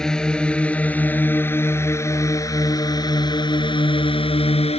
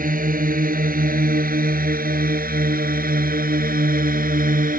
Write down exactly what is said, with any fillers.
(no speech)